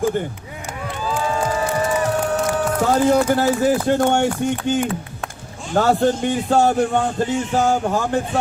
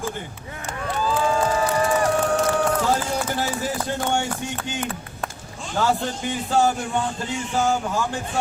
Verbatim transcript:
सारी ऑर्गेनाइजेशन ओ आई सी की, नासिर मीर साहब, इरफान खलील साहब, हामिद साहब,